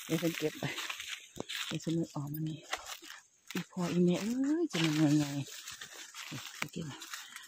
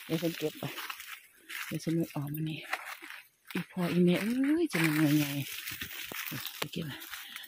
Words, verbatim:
เดี๋ยวฉันเก็บไปเดี๋ยวสมุกออกมานี่อีพออีเมย์เอ้ยจะมันไงไงจะเก็บ